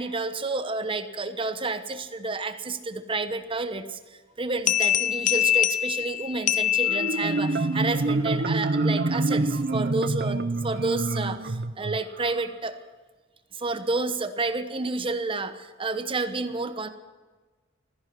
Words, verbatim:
It also uh, like uh, it also access to the access to the private toilets prevents that individuals to especially women and children have uh, harassment and uh, like assets for those uh, for those uh, uh, like private uh, for those uh, private individual uh, uh, which have been more con-